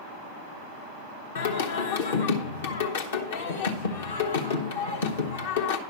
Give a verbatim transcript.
(no speech)